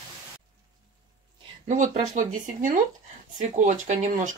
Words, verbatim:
Ну вот, прошло десять минут, свеколочка немножко